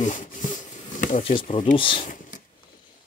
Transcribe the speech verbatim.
acest produs